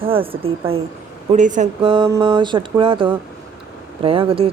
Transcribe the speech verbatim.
अस्ति पाये पुढे संगम षटकुळात प्रयागदे